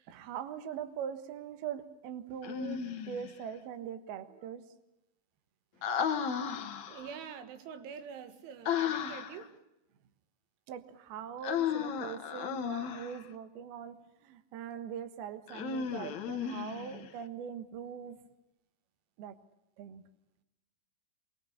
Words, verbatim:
How should a person should improve their self and their characters? Ah, Yeah, that's what they're. Uh, s- uh, I didn't get you. ah, Like how should a person wo- who is ah, working on and their selves and their character, how mm. can they improve that thing?